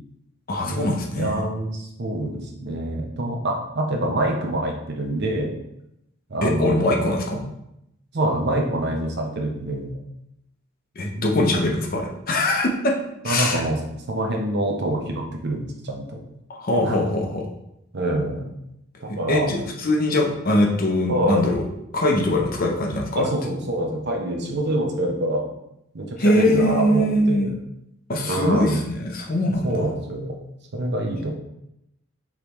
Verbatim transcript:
あ、そうなんですね。いや、そうですね。と、あ、あとやっぱマイクも入ってるんで、あえ、あれ、バイクなんの、ですか？そうなの、マイクも内蔵されてるんで、え、どこに喋るんですかあれ？まあなんかもうその辺の音を拾ってくるんです、ちゃんと。はあはあはあはあ。うん。だかえ、じゃ、ら、普通にじゃあ、えっと、なんだろう、会議とかでも使える感じなんですかあ、あれって。そうそう、そうなんですよ。会議で仕事でも使えるから、めちゃくちゃ便利だなと思って。へえ。あ、すごいっうん。すね。そうなんだ。そうなんですよ。それがいいと思う。